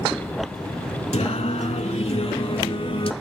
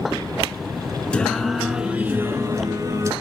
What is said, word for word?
(no speech)